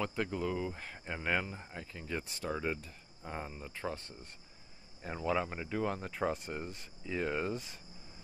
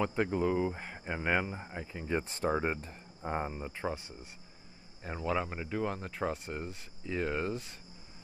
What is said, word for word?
with the glue, and then I can get started on the trusses. And what I'm going to do on the trusses is